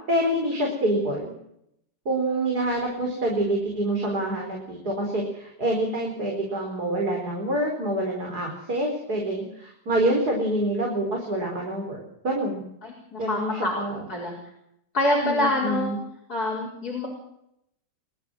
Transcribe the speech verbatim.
Pero hindi siya stable. Kung hinahanap mo stability, di mo siya mahahanap dito kasi anytime puwede kang mawalan ng work, mawalan ng access, puwedeng ngayon sabihin nila bukas wala ka ng work, gano'n. Ay, Gano'n siya nakakatakot ka pala. Kaya pala ano, mm. um, yung